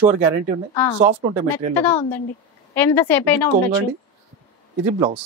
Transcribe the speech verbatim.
First వర్ guarantee ఉన్నాయి. Soft ఉంటాయి material. మెత్తగా ఉందండి, ఎంతసేపు అయినా ఉండొచ్చు. ఇది బ్లౌజ్.